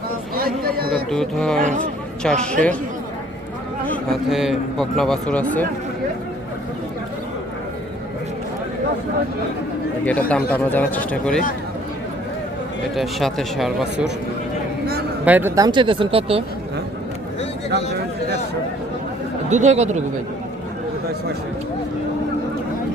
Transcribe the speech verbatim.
দুধ চারশের সাথে বকনা বাছুর আছে। এটার দামটা আমরা জানার চেষ্টা করি। এটার সাথে ষাঁড় বাছুর। ভাই এটার দাম চাইতেছেন কত? দুধ হয় কতটুকু ভাই?